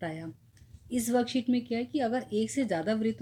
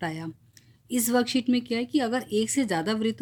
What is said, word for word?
बताया। इस वर्कशीट में क्या है कि अगर एक से ज़्यादा वृत्त